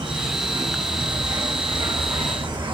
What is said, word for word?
(no speech)